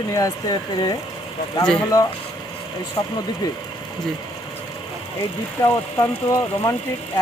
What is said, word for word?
নিয়ে আসতে পেরে কারণ হলো এই স্বপ্ন দ্বীপে জি এই দ্বীপটা অত্যন্ত রোমান্টিক।